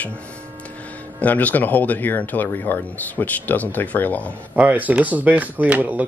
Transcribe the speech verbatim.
And I'm just going to hold it here until it rehardens, which doesn't take very long. Alright, so this is basically what it looks